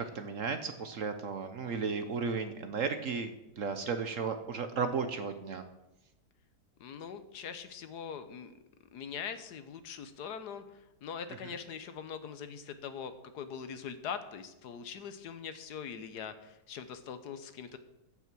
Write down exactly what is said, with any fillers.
как-то меняется после этого? Ну, или уровень энергии для следующего уже рабочего дня? Ну, чаще всего м, меняется и в лучшую сторону, но это, Мгм. конечно, еще во многом зависит от того, какой был результат, то есть получилось ли у меня все, или я с чем-то столкнулся с какими-то